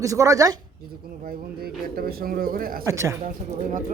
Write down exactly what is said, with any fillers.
কিছু করা যায় যদি কোনো ভাই বোন এই প্লেটটা সংগ্রহ করে আজকে দাম থাকবে মাত্র